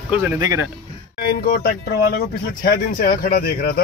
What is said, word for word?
कुछ नहीं दिख रहा। इनको ट्रैक्टर वालों को पिछले छह दिन से यहाँ खड़ा देख रहा था।